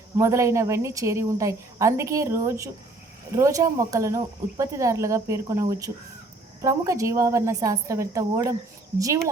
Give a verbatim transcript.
మొదలైనవన్నీ చేరి ఉంటాయి. అందుకే రోజు రోజా మొక్కలను ఉత్పత్తిదారులుగా పేర్కొనవచ్చు. ప్రముఖ జీవావరణ శాస్త్రవేత్త ఓడం జీవుల